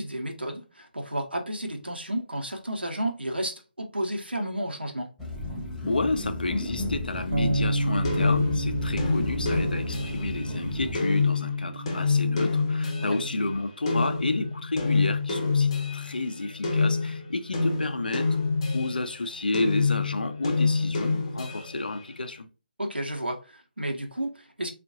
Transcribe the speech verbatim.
des méthodes pour pouvoir apaiser les tensions quand certains agents y restent opposés fermement au changement. Ouais, ça peut exister, t'as la médiation interne, c'est très connu, ça aide à exprimer les inquiétudes dans un cadre assez neutre. T'as aussi le mentorat et l'écoute régulière qui sont aussi très efficaces et qui te permettent aux associés, les agents, aux décisions, de renforcer leur implication. Ok, je vois. Mais du coup, est-ce